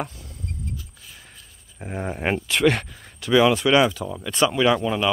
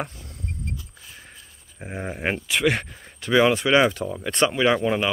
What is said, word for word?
Uh, and to be, to be honest, we don't have time. It's something we don't want to know